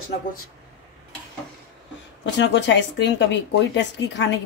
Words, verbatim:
कुछ ना कुछ कुछ ना कुछ आइसक्रीम, कभी कोई टेस्ट की खाने की